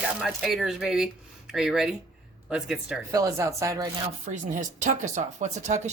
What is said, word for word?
Got my taters, baby. Are you ready? Let's get started. Fella's outside right now, freezing his tuchus off. What's a tuchus?